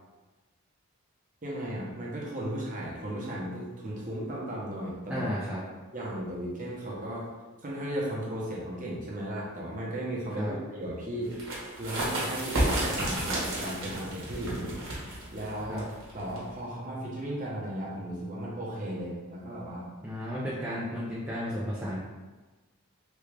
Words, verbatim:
ยังไงอ่ะมันก็โทนผู้ชายอ่ะโทนผู้ชายมันก็ทุ้มๆต่ำๆหน่อยแต่อ่าว่าครับอย่าง The Weeknd เขาก็ค่อนข้างที่จะคอนโทรลเสียงเขาเก่งใช่ไหมล่ะแต่ว่ามันก็ยังมีความเป็นผู้ชายครับอยู่อะพี่แล้วมันก็มีการเป็นทางเป็นผู้หญิงแล้วครับแต่ว่าพอเขามาฟีเจอริ่งกันอะไรเงี้ยผมรู้สึกว่ามันโอเคเลยแล้วก็แบบว่า อ่ามันเป็นการมันเป็นการผสมผสาน